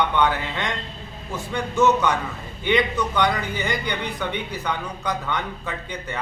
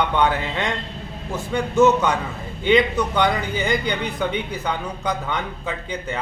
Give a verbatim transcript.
पा रहे हैं उसमें दो कारण है। एक तो कारण ये है कि अभी सभी किसानों का धान कट के तैयार